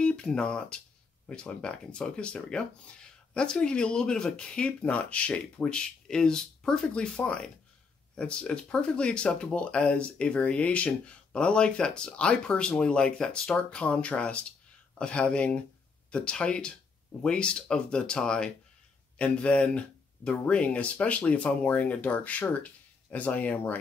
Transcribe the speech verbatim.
cape knot. Wait till I'm back in focus. There we go. That's going to give you a little bit of a cape knot shape, which is perfectly fine. It's, it's perfectly acceptable as a variation, but I like that. I personally like that stark contrast of having the tight waist of the tie and then the ring, especially if I'm wearing a dark shirt, as I am right